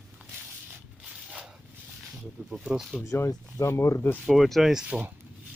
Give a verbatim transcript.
żeby po prostu wziąć za mordę społeczeństwo.